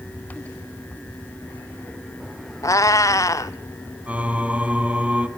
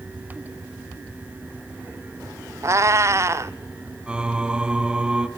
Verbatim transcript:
Ah! Uh...